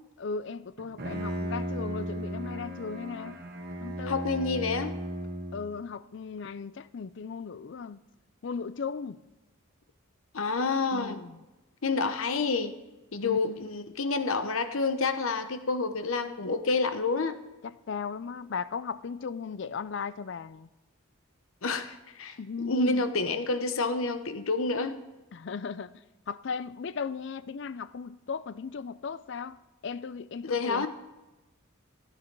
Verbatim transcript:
Ừ, em của tôi học đại học, ra trường rồi, chuẩn bị năm nay ra trường đây nè, năm tư. Học ngành gì vậy em? Ừ, học ngành chắc ngành cái ngôn ngữ ờ, ngôn ngữ chung. Ừ. À, ngành đó hay. Ví dụ cái ngành đó mà ra trường chắc là cái cơ hội việc làm cũng ok lắm luôn á. Chắc cao lắm á. Bà có học tiếng Trung không, dạy online cho bà nè. Mình học tiếng Anh còn chứ sau thì học tiếng Trung nữa. Học thêm biết đâu nha, tiếng Anh học không được tốt mà tiếng Trung học tốt sao? Em tư em tư Vậy hả? tiền.